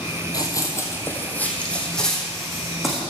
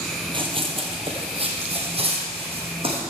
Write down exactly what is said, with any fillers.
(no speech)